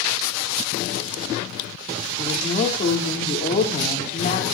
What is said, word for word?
There is no closing the old home to match